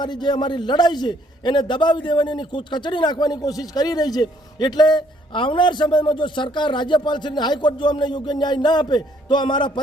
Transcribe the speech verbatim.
જે અમારી લડાઈ છે એને દબાવી દેવાની એની કચડી નાખવાની કોશિશ કરી રહી છે। એટલે આવનાર સમયમાં જો સરકાર રાજ્યપાલ શ્રી હાઈકોર્ટ જો અમને યોગ્ય ન્યાય ન આપે તો અમારા